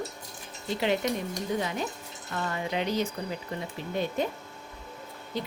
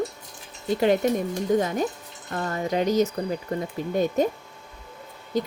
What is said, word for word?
ఇక్కడైతే నేను ముందుగానే రెడీ చేసుకొని పెట్టుకున్న పిండి అయితే